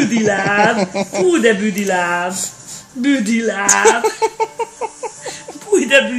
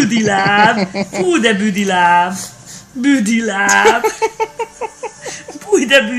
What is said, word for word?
Büdilám! Fú, de büdilám! Büdilám! Fú, de büdilám!